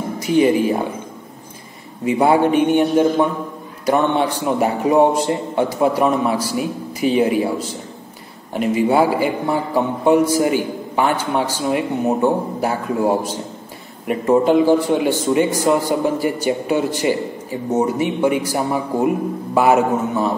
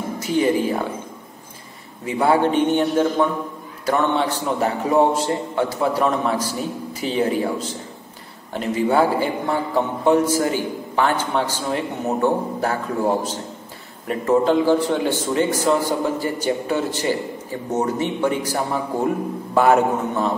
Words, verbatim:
Theory આવે. વિભાગ D ની અંદર પણ ત્રણ માર્ક્સનો દાખલો આવશે અથવા ત્રણ માર્ક્સની થિયરી આવશે અને વિભાગ એફ માં કમ્પલસરી પાંચ માર્ક્સનો એક મોટો દાખલો આવશે. એટલે ટોટલ કરશો એટલે સુરેખ સહસંબંધ જે ચેપ્ટર છે એ બોર્ડની પરીક્ષામાં કુલ બાર ગુણનો આવશે.